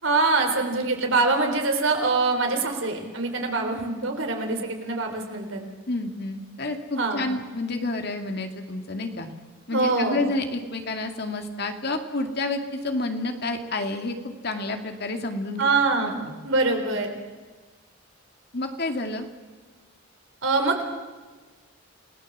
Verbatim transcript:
हां, समजून घेतलं. बाबा म्हणजे जसं अ, माझे सासरे आम्ही त्यांना बाबा म्हणतो. घरामध्ये सगळे त्यांना बाबाच म्हणतात. हं, हं. खरंच खूप छान हां. म्हणजे घर आहे म्हणायचं तुमचं नाही का? म्हणजे सगळेजण हो. एकमेकांना समजतात किंवा पुढच्या व्यक्तीचं म्हणणं काय आहे हे खूप चांगल्या प्रकारे समजून घेतलं जातं. हां, बरोबर. मग काय झालं? अ, मग